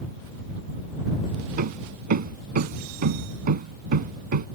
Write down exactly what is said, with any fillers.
(no speech)